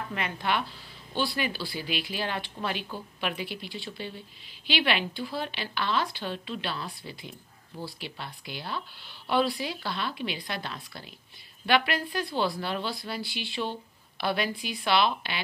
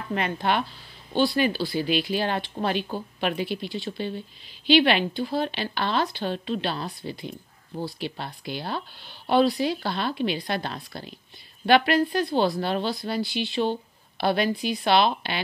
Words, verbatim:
Man था उसने उसे देख लिया, राजकुमारी को पर्दे के पीछे छुपे हुए। He went to her and asked her to dance with him. वो उसके पास गया और उसे कहा कि मेरे साथ डांस करें। The princess was nervous when she show when she saw an